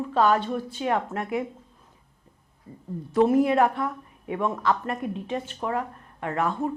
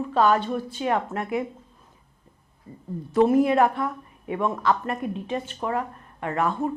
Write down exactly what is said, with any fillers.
কাজ হচ্ছে আপনাকে দমিয়ে রাখা এবং আপনাকে ডিট্যাচ করা। রাহুর